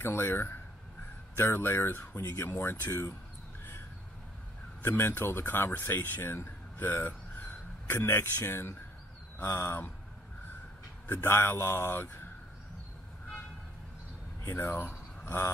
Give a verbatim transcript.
second layer. Third layer is when you get more into the mental, the conversation, the connection, um, the dialogue, you know. Um,